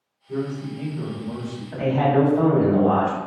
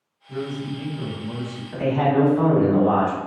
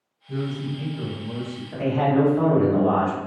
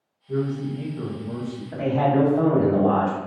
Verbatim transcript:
They had no phone in the lodge.